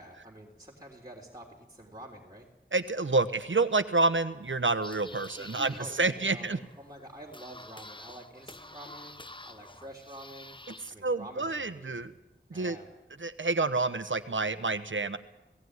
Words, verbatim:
I mean, sometimes you gotta stop and eat some ramen, right? Hey, d look, if you don't like ramen, you're not a real person. I'm just Oh, saying. ramen. Oh my god, I love ramen. I like instant ramen. I like fresh ramen. I It's mean, so ramen is good. The man. the Haggon Ramen is like my my jam.